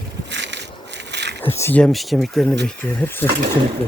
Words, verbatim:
Hepsi gelmiş, kemiklerini bekliyor. Hepsi hepsi kemikler.